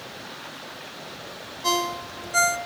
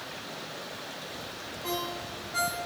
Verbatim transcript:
(no speech)